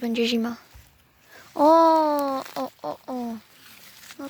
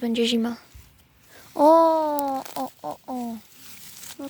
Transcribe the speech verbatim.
Będzie zima. O, o, o, o. No